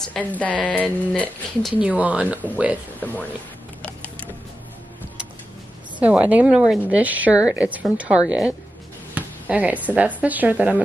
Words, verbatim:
and then continue on with the morning. So I think I'm gonna wear this shirt. It's from Target. Okay, so that's the shirt that I'm gonna